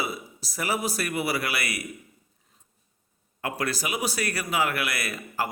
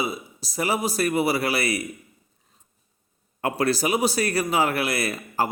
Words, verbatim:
செலவு செய்பவர்களை அப்படி செலவு செய்கின்றார்களே